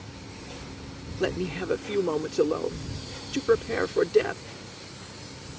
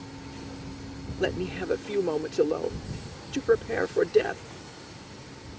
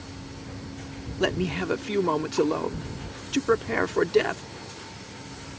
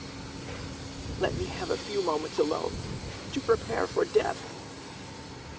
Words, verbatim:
Let me have a few moments alone to prepare for death.